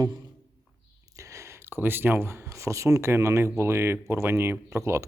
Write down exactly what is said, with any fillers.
Коли зняв форсунки, на них були порвані прокладки.